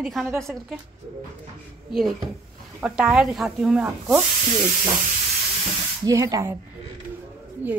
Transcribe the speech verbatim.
दिखाना था ऐसे करके, ये देखिए। और टायर दिखाती हूँ मैं आपको, ये देखिए, ये है टायर, ये